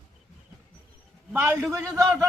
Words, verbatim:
বাল ঢুকেছে তো